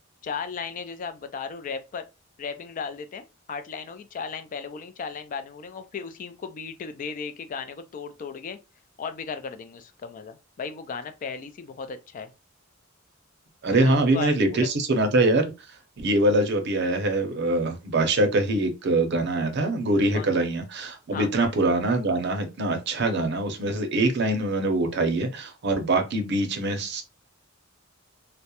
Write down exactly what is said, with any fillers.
चार लाइनें जैसे आप बता रहे हो रैप पर रैपिंग डाल देते हैं, आठ लाइन होगी, चार लाइन पहले बोलेंगे चार लाइन बाद में बोलेंगे, और फिर उसी को बीट दे दे के गाने को तोड़ तोड़ के और बेकार कर देंगे उसका मजा। भाई वो गाना पहली सी बहुत अच्छा है। अरे हाँ, अभी मैंने पूरा लेटेस्ट ही सुना था यार, ये वाला जो अभी आया है, अ, बादशाह का ही एक गाना आया था, गोरी है कौन सा? कलाइयाँ। अब हाँ इतना पुराना गाना, इतना अच्छा गाना, उसमें से एक लाइन उन्होंने वो उठाई है, और बाकी बीच में